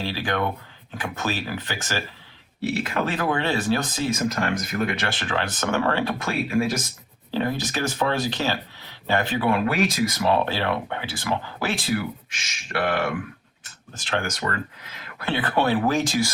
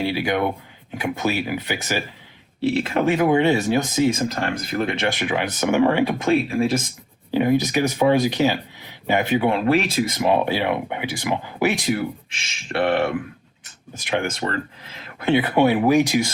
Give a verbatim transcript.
need to go and complete and fix it, you, you kind of leave it where it is. And you'll see sometimes if you look at gesture drawings, some of them are incomplete and they just, you know, you just get as far as you can. Now, if you're going way too small, you know, way too small, way too, sh- um, let's try this word. When you're going way too